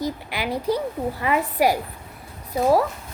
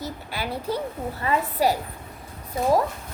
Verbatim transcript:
keep anything to herself. So